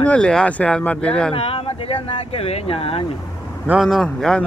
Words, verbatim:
No le hace al material. Ya nada, material nada que ver, ya años. No, no, ya no.